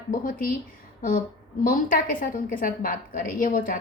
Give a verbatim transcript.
बहुत ही ममता के साथ उनके साथ बात करे, ये वो चाहते